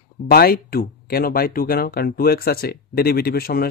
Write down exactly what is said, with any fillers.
By two. কেন by two কেন? কারণ টু এক্স আছে, ডেরিভেটিভের সামনে